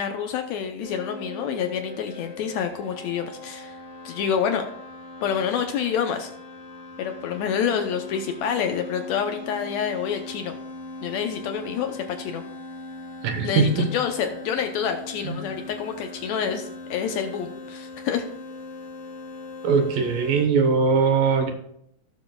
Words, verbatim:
rusa que le hicieron lo mismo, ella es bien inteligente y sabe como ocho idiomas. Entonces yo digo, bueno, por lo menos no ocho idiomas, pero por lo menos los, los principales. De pronto ahorita a día de hoy el chino. Yo necesito que mi hijo sepa chino. Necesito yo, ser, yo necesito dar chino. O sea, ahorita como que el chino es, es el boom. Ok, yo